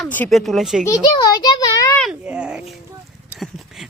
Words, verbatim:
ছিপে তুলেছে দিদি ওইটা মাম